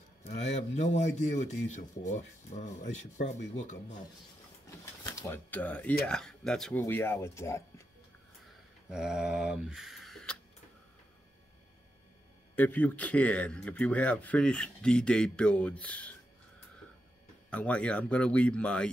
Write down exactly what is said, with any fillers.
And I have no idea what these are for. Well, I should probably look them up. But, uh, yeah, that's where we are with that. Um, if you can, if you have finished D-Day builds, I want you, I'm going to leave my